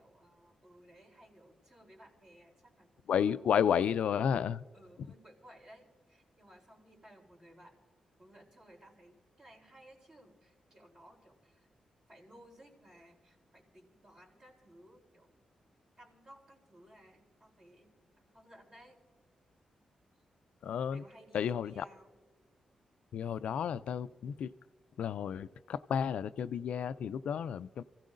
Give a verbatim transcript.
Ờ, ừ, đấy, hay, kiểu, chơi với bạn bè chắc là cũng Quậy quậy quậy đồ á hả? ừ, hơi quậy quậy đấy. Nhưng mà sau khi ta được một người bạn hướng dẫn chơi thì ta thấy cái này hay ấy chứ. Kiểu, nó, kiểu, phải logic này, phải tính toán các thứ, kiểu, căn góc các thứ này, ta thấy hấp dẫn đấy. Ờ, Mày có hay tại vì đi hồi bida đó, không? thì hồi đó là tao cũng chưa, là hồi cấp ba là tao chơi bida, thì lúc đó là trong